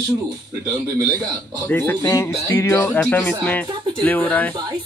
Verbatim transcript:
Return भी मिलेगा। देख सकते हैं स्टीरियो एफएम इसमें प्ले हो रहा है।